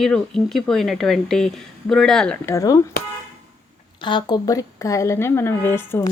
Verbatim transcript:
నీరు ఇంకిపోయినటువంటి బురడాలు అంటారు. ఆ కొబ్బరికాయలనే మనం వేస్తూ